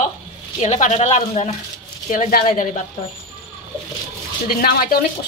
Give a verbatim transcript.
তেলে পাটাটা লাড়ুন যায় না, তেলে জ্বালাই জ্বালাই বাড়তে হয়, যদি নামাইতে অনেক